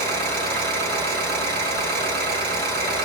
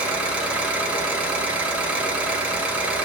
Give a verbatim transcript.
(no speech)